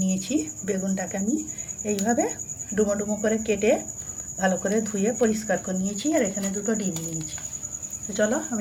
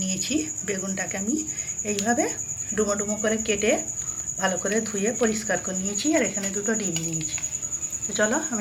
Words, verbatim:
নিয়েছি। বেগুনটাকে আমি এইভাবে ডুমো ডুমো করে কেটে ভালো করে ধুয়ে পরিষ্কার করে নিয়েছি, আর এখানে দুটো ডিম নিয়েছি। তো চলো আমি